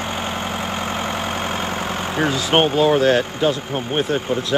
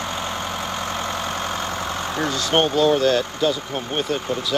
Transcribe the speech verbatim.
Here's a snowblower that doesn't come with it, but it's